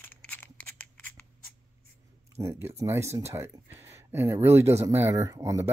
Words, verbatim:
And it gets nice and tight. And it really doesn't matter on the back.